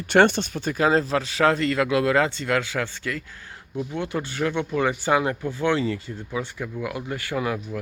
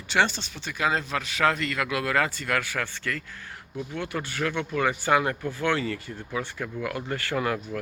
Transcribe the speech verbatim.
Często spotykane w Warszawie i w aglomeracji warszawskiej, bo było to drzewo polecane po wojnie, kiedy Polska była odlesiona, była